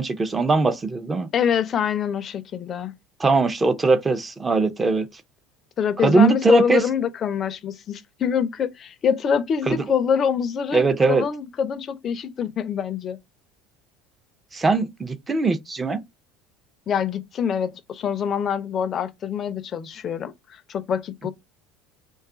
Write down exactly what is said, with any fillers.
çekiyorsun. Ondan bahsediyoruz değil mi? Evet, aynen o şekilde. Tamam işte o trapez aleti, evet. Trapez. Ben Kadında mesela trapez oralarımın da kalınlaşmasını istemiyorum. Ka- Ya trapezi, kadın kolları, omuzları evet evet. kalın, kadın çok değişik duruyor bence. Sen gittin mi hiç cime? Ya gittim, evet. Son zamanlarda bu arada arttırmaya da çalışıyorum. Çok vakit